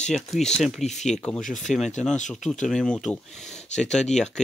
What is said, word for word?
circuit simplifié, comme je fais maintenant sur toutes mes motos. C'est-à-dire que